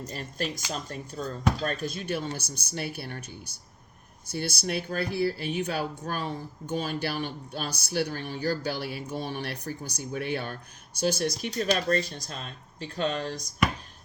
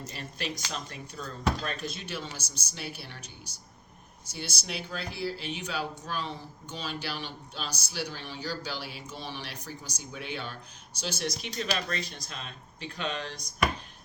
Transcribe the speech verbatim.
and think something through, right? Because you're dealing with some snake energies. See this snake right here? And you've outgrown going down, uh, slithering on your belly and going on that frequency where they are. So it says, keep your vibrations high, because